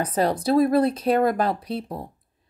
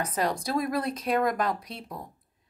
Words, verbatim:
ourselves. Do we really care about people?